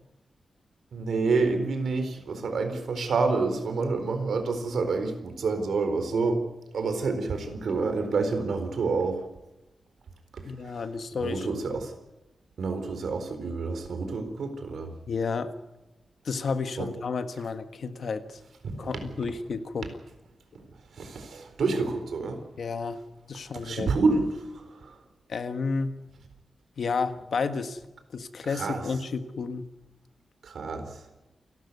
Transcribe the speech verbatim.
Ne, irgendwie nicht, was halt eigentlich voll schade ist, weil man halt immer hört, dass es halt eigentlich gut sein soll, weißt du? Aber es hält mich halt schon geil. Gleiche mit Naruto auch. Ja, die Story ist Naruto ist ja schon. auch, Naruto ist ja auch so übel. Hast du Naruto geguckt, oder? Ja, das habe ich schon Oh, damals in meiner Kindheit kon- durchgeguckt. durchgeguckt sogar. Ja, das ist schon sehr gut. Shippuden. Ähm, ja, beides. Das Classic und Krass, Shippuden. krass.